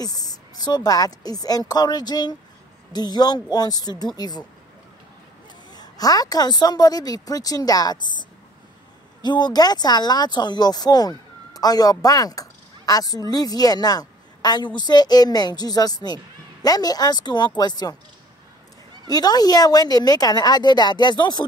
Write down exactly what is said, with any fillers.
is so bad is encouraging the young ones to do evil. How can somebody be preaching that you will get an alert on your phone, on your bank, as you live here now, and you will say amen in Jesus' name? Let me ask you one question. You don't hear when they make an ad that there's no food